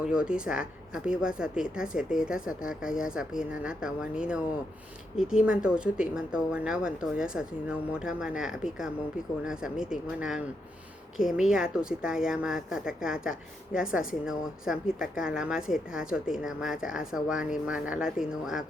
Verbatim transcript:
โยทิสาอภิวาสติทัสเสเตทัสสทากายาสัพเพนานะตวานิโนอิทิมันโตชุติมันโตวันนะวันโตยัสสสิโนโมทมานาอภิกามงภิโกนาสัมมิติวนังเคมิยาตุสิตายามากาตกาจะยัสสสิโนสัมพิตกาลามาเศรษฐาโชตินามาจะอาสวานิมานาลติโนอาโค